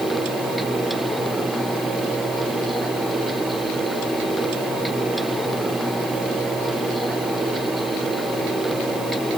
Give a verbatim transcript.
(no speech)